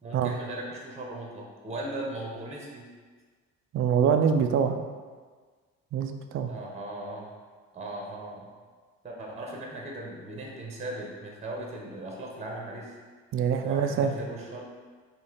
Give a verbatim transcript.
ممكن اه. ما جالكش شر مطلق، ولا الموضوع نسبي؟ الموضوع نسبي طبعا. نسبي طبعا. اها. اها. تعرف ان احنا كده بنهدم ثابت من ثوابت الاخلاق في العالم الحديث، يعني احنا وواحد من مثلا الخير والشر.